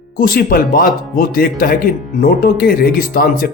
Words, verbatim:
कुछ ही पल बाद वो देखता है कि नोटों के रेगिस्तान से